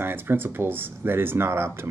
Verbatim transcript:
science principles that is not optimal.